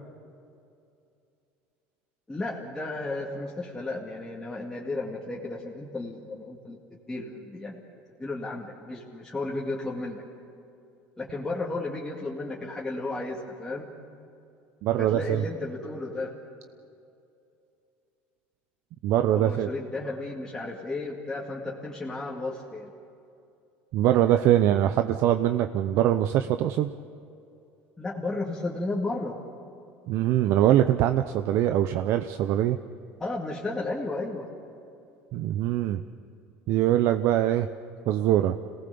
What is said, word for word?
لا ده في المستشفى لا، يعني نا- نادرا ما تلاقي كده، عشان انت اللي يعني انت اللي بتدي يعني بتديله اللي عندك، مش مش هو اللي بيجي يطلب منك. لكن بره هو اللي بيجي يطلب منك الحاجه اللي هو عايزها، فاهم؟ بره ده فتلاقي فين؟ اللي انت بتقوله ده. بره ده هو فين؟ شريط ذهبي مش عارف ايه وبتاع، فانت بتمشي معاه على الوصف يعني. بره ده فين يعني؟ لو حد طلب منك من بره المستشفى تقصد؟ لا بره في الصيدليات بره. امم ما انا بقول لك انت عندك صيدليه او شغال في الصيدليه. اه بنشتغل، ايوه ايوه. امم يقول لك بقى ايه؟ فزوره.